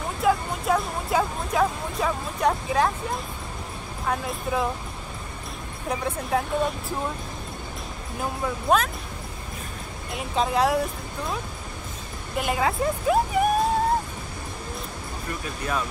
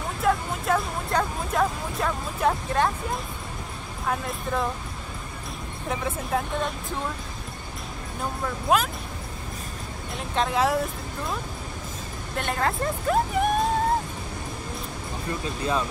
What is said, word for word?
Muchas, muchas, muchas, muchas, muchas, muchas gracias a nuestro representante del tour number one, el encargado de este tour. Dele gracias, gracias.